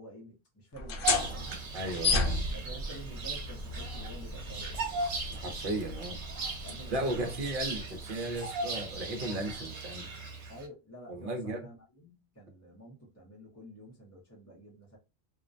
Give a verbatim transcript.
هو ايه مش فاهم. ايوه حرفيا اه. لا وكان في عيال كان في عيال يا اسطى ريحتهم الانف وبتاع. ايوه لا لا والله بجد. كان مامته بتعمل له كل يوم سندوتشات بقى جبنه